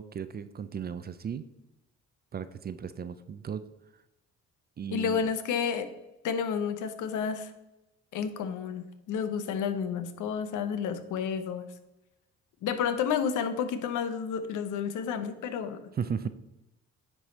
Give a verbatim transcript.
quiero que continuemos así para que siempre estemos juntos Y lo y bueno es que tenemos muchas cosas en común. Nos gustan las mismas cosas, los juegos. De pronto me gustan un poquito más los, los dulces a mí, pero